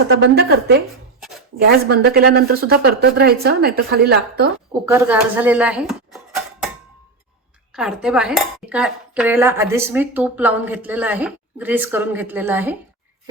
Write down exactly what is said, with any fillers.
आता बंद करते. गॅस बंद केल्यानंतर सुद्धा परतत राहायचं, नाहीतर खाली लागतं. कुकर गार झालेला आहे, काढते बाहेर. एका कडेला आधीच मी तूप लावून घेतलेलं आहे, ग्रीस करून घेतलेलं आहे.